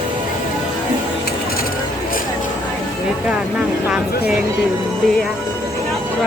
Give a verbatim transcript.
นี่ก็นั่งตามเพลงดื่มเบียร์